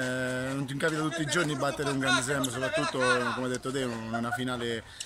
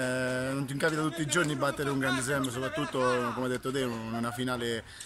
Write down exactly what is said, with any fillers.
Eh, non ti capita tutti i giorni battere un grande slam, soprattutto come hai detto te, una finale